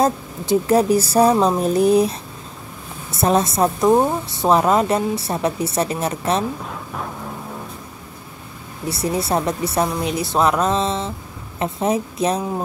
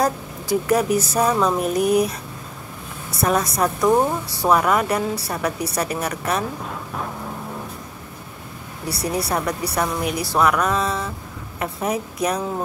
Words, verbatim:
juga bisa memilih salah satu suara dan sahabat bisa dengarkan. Di sini sahabat bisa memilih suara efek yang